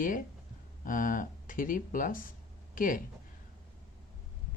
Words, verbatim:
ए three plus के